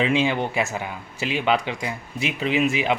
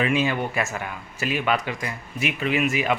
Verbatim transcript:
Journey है वो कैसा रहा। चलिए बात करते हैं। जी प्रवीण जी, आप